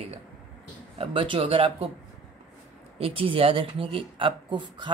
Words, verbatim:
अब बच्चों, अगर आपको एक चीज़ याद रखने की, आपको